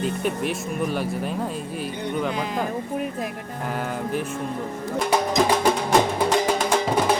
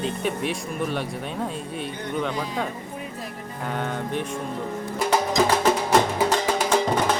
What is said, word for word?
দেখতে বেশ সুন্দর লাগছে তাই না, এই যে এই পুরো ব্যাপারটা, হ্যাঁ বেশ সুন্দর।